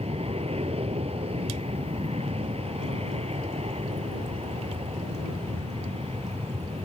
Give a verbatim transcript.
(no speech)